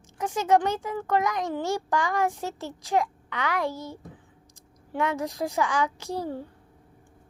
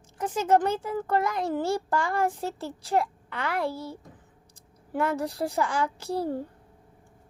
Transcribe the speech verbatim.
Kasi gamitin ko lang ini para si Teacher Ai na gusto sa akin.